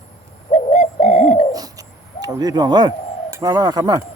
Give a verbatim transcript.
เอาดิพี่น้องเอ้ยมามาครับมา